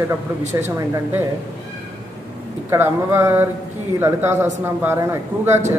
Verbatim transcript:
వచ్చేటప్పుడు విశేషం ఏంటంటే ఇక్కడ అమ్మవారికి లలితా సహస్రనామ పారాయణం ఎక్కువగా